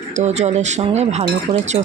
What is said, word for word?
তো জলের সঙ্গে ভালো করে চট